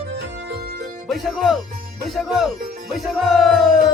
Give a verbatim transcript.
बैसागु बैसागु बैसागु